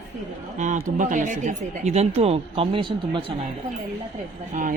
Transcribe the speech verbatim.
ಹಾ ತುಂಬಾ ಕಲರ್ಸ್ ಇದೆ. ಇದಂತೂ ಕಾಂಬಿನೇಷನ್ ತುಂಬಾ ಚೆನ್ನಾಗಿದೆ.